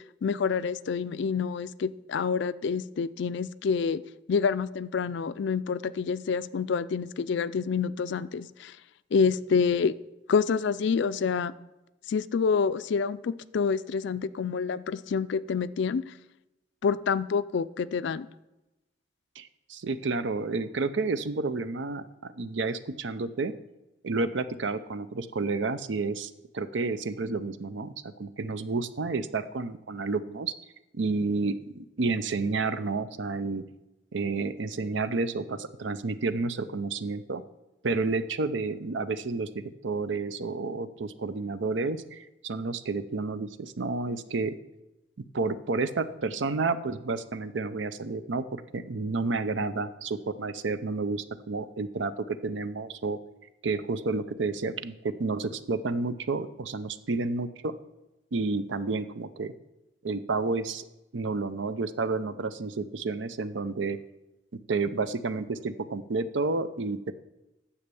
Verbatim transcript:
mejorar esto y, y no es que ahora este, tienes que llegar más temprano, no importa que ya seas puntual, tienes que llegar diez minutos antes. Este, cosas así, o sea, sí estuvo, sí era un poquito estresante como la presión que te metían por tan poco que te dan. Sí, claro. Eh, creo que es un problema, y ya escuchándote, lo he platicado con otros colegas y es, creo que siempre es lo mismo, ¿no? O sea, como que nos gusta estar con, con alumnos y, y enseñar, ¿no? O sea, el, eh, enseñarles o pas- transmitir nuestro conocimiento, pero el hecho de a veces los directores o, o tus coordinadores son los que de plano dices, no, es que por, por esta persona, pues básicamente me voy a salir, ¿no? Porque no me agrada su forma de ser, no me gusta como el trato que tenemos o que justo lo que te decía, que nos explotan mucho, o sea, nos piden mucho y también como que el pago es nulo, ¿no? Yo he estado en otras instituciones en donde te, básicamente es tiempo completo y te